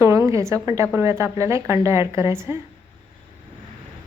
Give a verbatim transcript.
तळून घ्यायचं, पण त्यापूर्वी आता आपल्याला एक अंडं ॲड करायचं आहे.